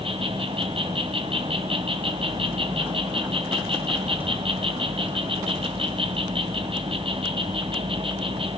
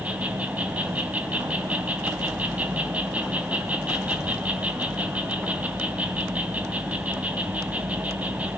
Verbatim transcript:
(no speech)